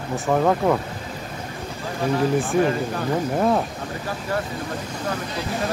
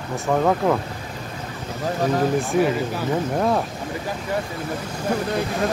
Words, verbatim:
Não sai lá, claro. Engelesi, ne? Ne?